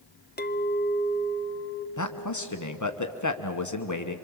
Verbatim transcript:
Not questioning, but that Fetna was in waiting.